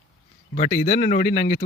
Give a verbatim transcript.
but ಇದನ್ನು ನೋಡಿ ನನಗೆ